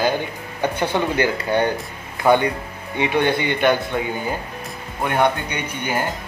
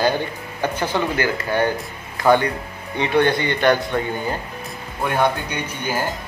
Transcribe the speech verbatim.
और एक अच्छा सा लुक दे रखा है, खाली ईंटों जैसी ये टाइल्स लगी हुई हैं और यहाँ पे कई चीज़ें हैं